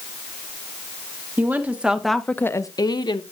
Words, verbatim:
He went to South Africa as aid and